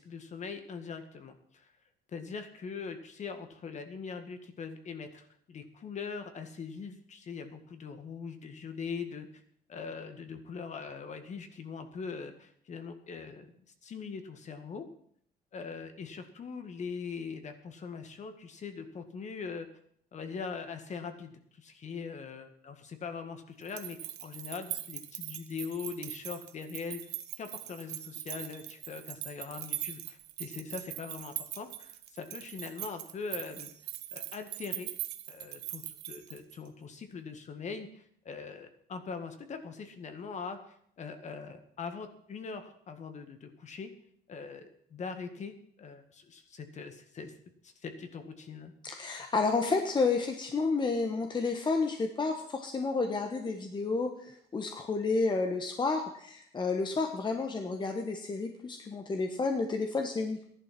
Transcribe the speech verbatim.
de sommeil indirectement. C'est-à-dire que, tu sais, entre la lumière bleue qu'ils peuvent émettre, les couleurs assez vives, tu sais, il y a beaucoup de rouge, de violet, de, euh, de, de couleurs euh, ouais, vives qui vont un peu euh, finalement euh, stimuler ton cerveau. Euh, et surtout les, la consommation, tu sais, de contenu, euh, on va dire, assez rapide. Tout ce qui est, euh, alors je ne sais pas vraiment ce que tu regardes, mais en général, tout ce qui est les petites vidéos, les shorts, les réels, qu'importe le réseau social, TikTok, Instagram, YouTube, c'est, c'est, ça, c'est pas vraiment important. Ça peut finalement un peu euh, altérer euh, ton, ton, ton cycle de sommeil euh, un peu avant. Est-ce que tu as pensé finalement à, euh, euh, avant, une heure avant de te coucher, euh, d'arrêter euh, cette, cette, cette petite routine? Alors en fait, euh, effectivement, mais mon téléphone, je vais pas forcément regarder des vidéos ou scroller euh, le soir. Euh, le soir, vraiment, j'aime regarder des séries plus que mon téléphone. Le téléphone, c'est une